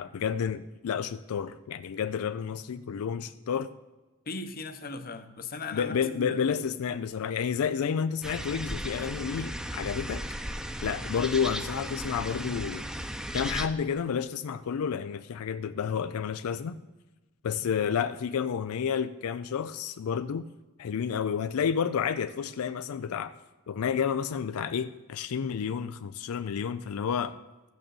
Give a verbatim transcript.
بجد لا شطار يعني، بجد الراب المصري كلهم شطار. في في ناس حلوه فعلا، بس انا ب- انا عن ب- نفسي. ب- بلا استثناء بصراحه يعني، زي زي ما انت سمعت ويجز في اغاني ليه عجبتك، لا برضو انصحك تسمع برضو كام حد كده، بلاش تسمع كله لان في حاجات بتبهوأ كده ملهاش لازمه. بس آه، لا في كام اغنيه لكام شخص برضو حلوين قوي، وهتلاقي برضو عادي هتخش تلاقي مثلا بتاع اغنيه جايبه مثلا بتاع ايه عشرين مليون خمستاشر مليون، فاللي هو